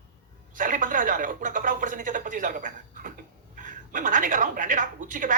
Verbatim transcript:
Salary पंद्रह हजार है और पूरा कपड़ा ऊपर से नीचे तक पच्चीस हजार का पहना है। मैं मना नहीं कर रहा हूँ, ब्रांडेड आप गुच्ची के